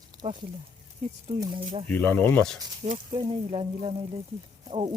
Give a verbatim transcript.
Bak ilan. Hiç duyma ilan. Yılan olmaz. Yok be ne yılan, yılan öyle değil. O